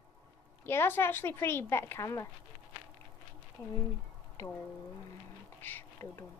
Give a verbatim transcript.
Yeah, that's actually pretty better camera. Um, don't, don't.